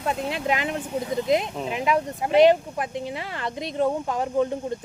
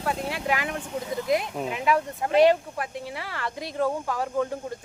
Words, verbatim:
பாத்தீங்கன்னா கிரானுவல்ஸ் கொடுத்துருக்கு. ரெண்டாவது ஸ்ப்ரேவுக்கு பாத்தீங்கன்னா அக்ரி க்ரோவும் பவர் கோல்டும் கொடுத்து